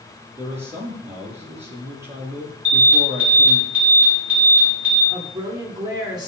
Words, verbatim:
There are some houses in which I lived before I came. A brilliant glare